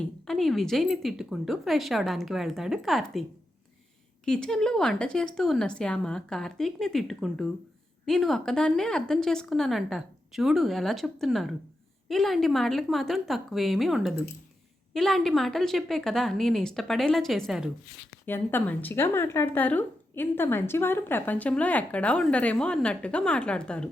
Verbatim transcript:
అని విజయ్ని తిట్టుకుంటూ ఫ్రెష్ అవడానికి వెళ్తాడు కార్తీక్. కిచెన్లో వంట చేస్తూ ఉన్న శ్యామ కార్తీక్ని తిట్టుకుంటూ, నేను ఒక్కదాన్నే అర్థం చేసుకున్నానంట, చూడు ఎలా చెప్తున్నారు, ఇలాంటి మాటలకు మాత్రం తక్కువేమీ ఉండదు, ఇలాంటి మాటలు చెప్పే కదా నేను ఇష్టపడేలా చేశారు, ఎంత మంచిగా మాట్లాడతారు, ఇంత మంచివారు ప్రపంచంలో ఎక్కడా ఉండరేమో అన్నట్టుగా మాట్లాడతారు.